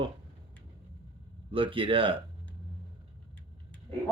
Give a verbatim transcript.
Look it up.